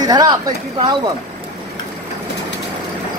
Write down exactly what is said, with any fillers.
इधर आप पैसे बढ़ाओ बम